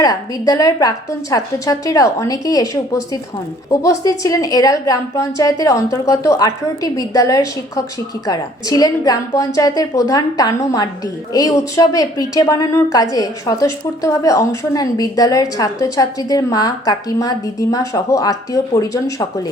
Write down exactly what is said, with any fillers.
বিদ্যালয়ের প্রাক্তন ছাত্রছাত্রীরাও অনেকেই এসে উপস্থিত হন। উপস্থিত ছিলেন এরাল গ্রাম পঞ্চায়েতের অন্তর্গত আঠারোটি বিদ্যালয়ের শিক্ষক শিক্ষিকারা, ছিলেন গ্রাম পঞ্চায়েতের প্রধান টানো মাড্ডি। এই উৎসবে পিঠে বানানোর কাজে স্বতঃস্ফূর্তভাবে অংশ নেন বিদ্যালয়ের ছাত্রছাত্রীদের মা, কাকিমা, দিদিমা সহ আত্মীয় পরিজন সকলে।